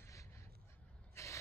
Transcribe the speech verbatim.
(no speech)